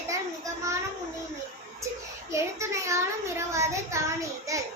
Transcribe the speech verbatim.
மிகமான முன்னிலை எழுத்துணையாலும் இரவாத தானேதல்